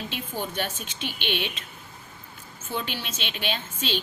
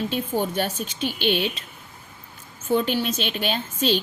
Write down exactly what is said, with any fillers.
twenty four जा sixty eight, fourteen में से एट गया सिक्स,